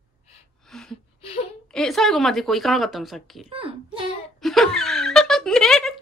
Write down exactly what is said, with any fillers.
え、最後までこういかなかったのさっき。うん。ね。ね。